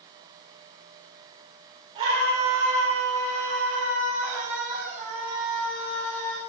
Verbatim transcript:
(no speech)